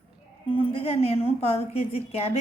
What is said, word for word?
ముందుగా నేను పావు కేజీ క్యాబేజీ